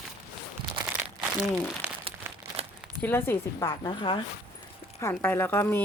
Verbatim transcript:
นี่ชิ้นละสี่สิบบาทนะคะผ่านไปแล้วก็มี